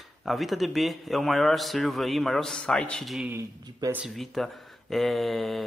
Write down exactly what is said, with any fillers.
A VitaDB é o maior server aí, maior site de, de P S Vita é,